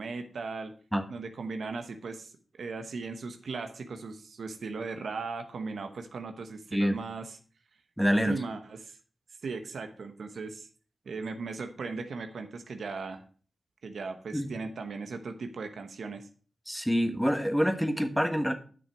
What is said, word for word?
metal, Ah, donde combinan así pues, eh, así en sus clásicos, su, su estilo de rap, combinado pues con otros sí, estilos más, sí, metaleros. más, sí, exacto. Entonces, eh, me, me sorprende que me cuentes que ya, que ya pues tienen también ese otro tipo de canciones. Sí, bueno, eh, bueno, es que Linkin Park en, ra-